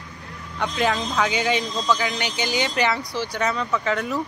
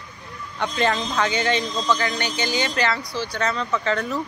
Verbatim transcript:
अब प्रियांक भागेगा इनको पकड़ने के लिए। प्रियांक सोच रहा है मैं पकड़ लूं।